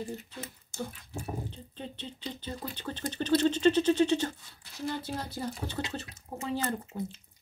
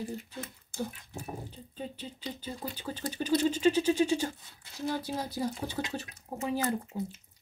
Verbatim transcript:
ちょっとちょちょちょちょちょこっちこっちこっちこっちこっちこっちこっちこっちこっち違う違う違うこっちこっちこっちここにあるここに